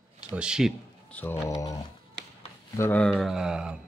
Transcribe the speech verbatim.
so sheet. So there are uh,